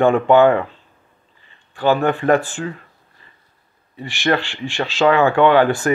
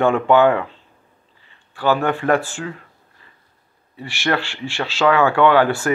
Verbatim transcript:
dans le Père. trente-neuf, là-dessus, ils cherchent, ils cherchèrent encore à le saisir.